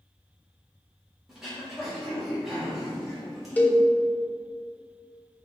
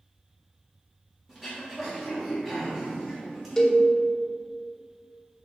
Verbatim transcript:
(no speech)